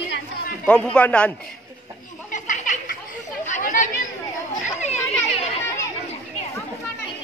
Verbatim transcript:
Con Phú Văn đàn.